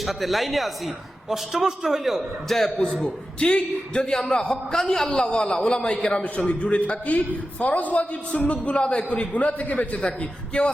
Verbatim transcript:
সাথে লাইনে আসি, অষ্টমষ্ট হইলেও যায় পুষবো। ঠিক যদি আমরা হক্কানি আল্লাহওয়ালা ওলামায়ে কেরামের সঙ্গে জুড়ে থাকি, ফরজ ওয়াজিব সুন্নতগুলো আদায় করি, গুনাহ থেকে বেঁচে থাকি, কেউ